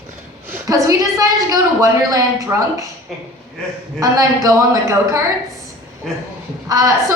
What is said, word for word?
Because we decided to go to Wonderland drunk and then go on the go-karts. Uh, so